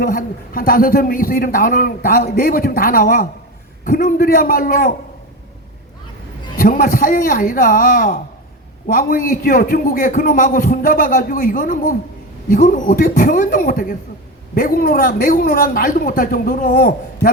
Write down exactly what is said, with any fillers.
한, 한 다섯섯 명 있어. 이름 다, 다 네이버쯤 다 나와. 그놈들이야말로 정말 사형이 아니라 왕후잉 있죠. 중국에 그놈하고 손잡아가지고 이거는 뭐 이건 어떻게 표현도 못하겠어. 매국노란 매국노란 말도 못할 정도로